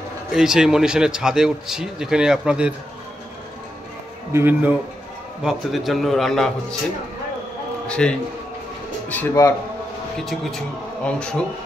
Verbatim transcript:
এই সেই মনীষেনের ছাদে উঠছি, যেখানে আপনাদের বিভিন্ন ভক্তদের জন্য রান্না হচ্ছে, সেই সেবার কিছু কিছু অংশ